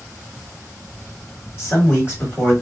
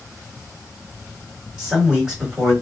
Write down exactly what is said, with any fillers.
Some weeks before